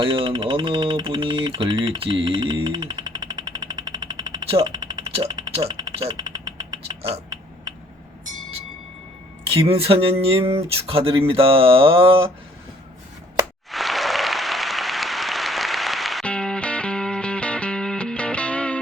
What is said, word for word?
과연 어느 분이 걸릴지. 자, 자, 자, 자, 자. 김선현님 축하드립니다.